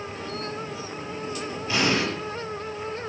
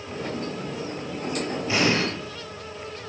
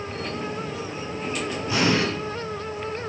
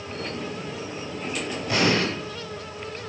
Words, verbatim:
(no speech)